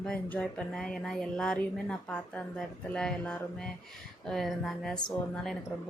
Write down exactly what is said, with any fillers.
ரொம்ப என்ஜாய் பண்ணேன். ஏன்னா எல்லாரையுமே நான் பார்த்தேன் அந்த இடத்துல, எல்லாருமே இருந்தாங்க. ஸோ அதனால் எனக்கு ரொம்ப